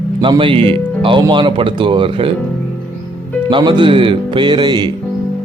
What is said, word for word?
நம்மை அவமானப்படுத்துபவர்கள், நமது பெயரை